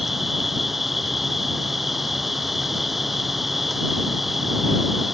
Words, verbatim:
(no speech)